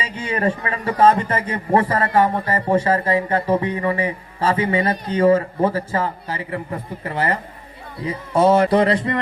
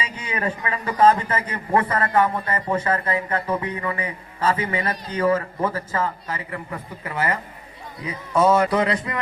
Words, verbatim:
कि रश्मि मैडम तो कहा भी था कि बहुत सारा काम होता है पोशार का इनका, तो भी इन्होंने काफी मेहनत की और बहुत अच्छा कार्यक्रम प्रस्तुत करवाया। ये और तो रश्मि